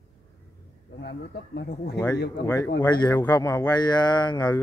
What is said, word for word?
Lần làm YouTube mà đâu quay quay quay, quay nhiều không mà quay uh, ngừ